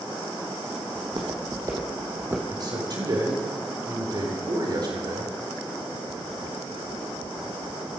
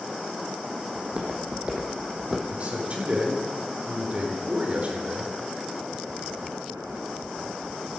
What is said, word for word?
So today, and the day before yesterday,